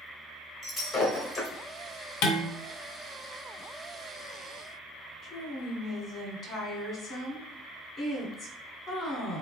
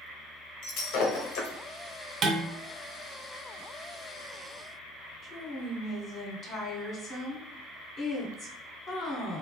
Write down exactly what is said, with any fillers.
Chewing isn't tiresome, it's fun.